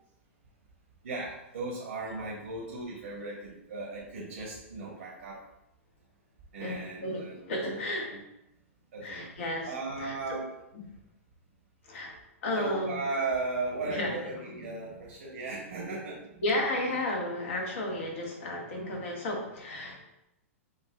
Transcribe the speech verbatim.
Yeah, those are my go-to if ever I could uh, I could just you know pack up and uh, go to work. Okay. Yes. Um. So, Um, uh, what have you got yeah. any uh, question? Yeah. Yeah, I have actually. I just uh, think of it. So